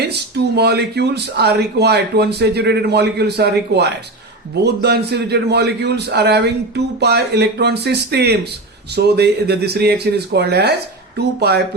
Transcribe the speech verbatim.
Means two molecules are required, two unsaturated molecules are required. Both the unsaturated molecules are having two pi electron systems. So they, this reaction is called as two pi